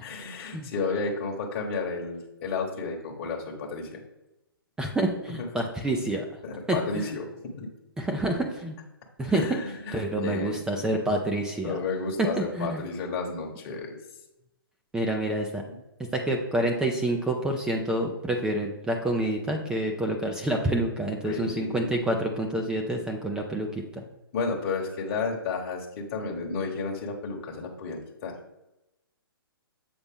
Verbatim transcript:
Sì, magari come fa a cambiare il e l'outfit dico: "Quella soy Patricio". Patricio. Patricio. Pero me Eh, gusta ser no Patricio. me gusta ser Patricio en las noches. Mira, mira esta. Esta que cuarenta y cinco por ciento prefieren la comidita que colocarse la peluca. Entonces un Uy. cincuenta y cuatro punto siete están con la peluquita. Bueno, pero es que la ventaja es que también no dijeron si la peluca se la podían quitar.